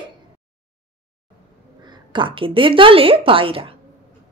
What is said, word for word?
কাকেদের দলে পায়রা।